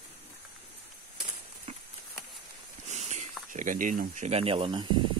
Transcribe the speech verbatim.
Chega nele não, chega nela, né?